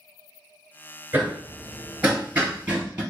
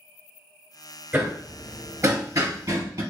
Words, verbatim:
(no speech)